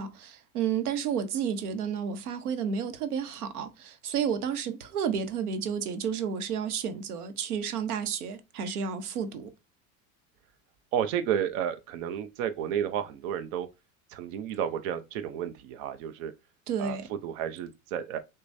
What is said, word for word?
嗯，但是我自己觉得呢，我发挥的没有特别好，所以我当时特别特别纠结，就是我是要选择去上大学，还是要复读。哦，这个呃，可能在国内的话，很多人都曾经遇到过这样这种问题哈，就是啊，对。复读还是在呃